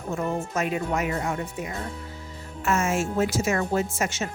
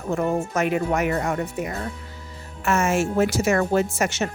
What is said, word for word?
little lighted wire out of there. I went to their wood section